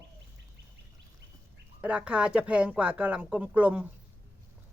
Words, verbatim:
ราคาจะแพงกว่ากะหล่ำกลม